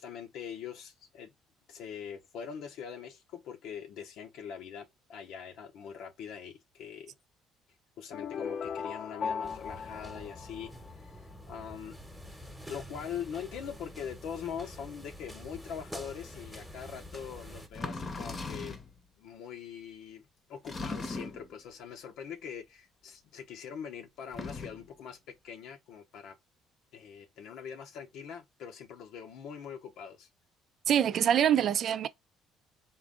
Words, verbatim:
justamente ellos eh, se fueron de Ciudad de México porque decían que la vida allá era muy rápida y que justamente como que querían una vida más relajada y así. Um, lo cual no entiendo porque de todos modos son de que muy trabajadores y a cada rato los veo así como que muy ocupados siempre, pues, o sea, me sorprende que se quisieron venir para una ciudad un poco más pequeña como para eh, tener una vida más tranquila, pero siempre los veo muy, muy ocupados. Sí, de que salieron de la Ciudad de México